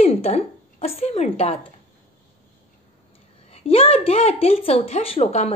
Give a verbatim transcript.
चिंतन असे म्हणतात. या अध्यायातील चौथ्या श्लोकामध्ये